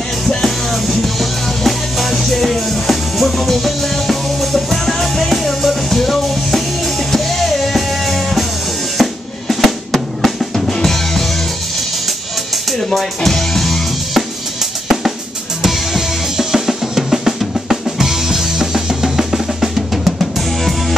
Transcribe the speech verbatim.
Mike.